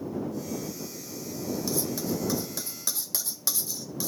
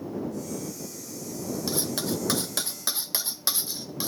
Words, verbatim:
(no speech)